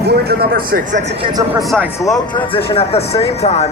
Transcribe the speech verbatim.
Fluid to number six, executes a precise low transition at the same time.